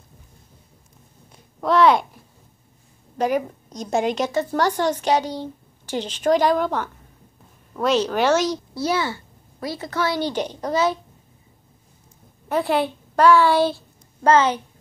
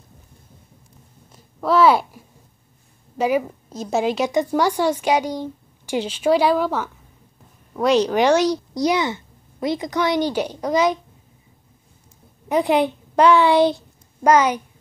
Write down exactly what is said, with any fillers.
What? Better, you better get those muscles, Getty, to destroy that robot. Wait, really? Yeah. Well, you could call any day, okay? Okay, bye. Bye.